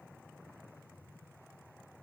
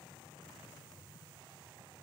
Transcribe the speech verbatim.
(no speech)